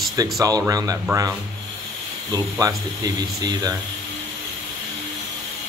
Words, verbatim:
sticks all around that brown little plastic P V C there.